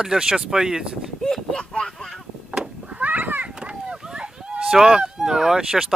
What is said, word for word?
Адлер сейчас поедет. Все, давай, сейчас